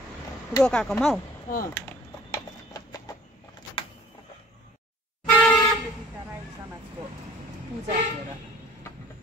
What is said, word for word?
रोकाएको हौ समाजको पूजा